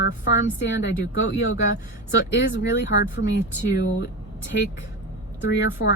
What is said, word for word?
farm stand, I do goat yoga. So it is really hard for me to take three or four